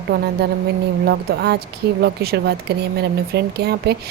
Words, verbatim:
तो another mini vlog. तो आज की व्लॉग की शुरुआत करी है मैंने अपने फ्रेंड के यहाँ पे।